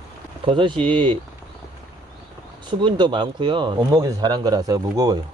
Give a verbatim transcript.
버섯이 수분도 많고요. 원목에서 자란 거라서 무거워요.